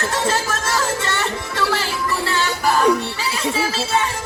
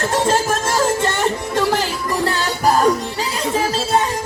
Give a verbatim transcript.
Kasi ko doon dyan, tumay ko na pa.